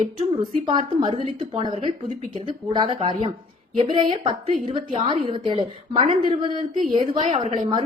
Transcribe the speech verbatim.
பெற்றும் ருசி பார்த்து மறுதலித்து போனவர்கள் புதுப்பிக்கிறது கூடாத காரியம். எபிரேயர் பத்து இருபத்தி ஆறு இருபத்தி ஏழு மனம் திரும்புவதற்கு ஏதுவாய் அவர்களை மறு